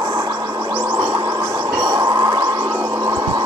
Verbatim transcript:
(no speech)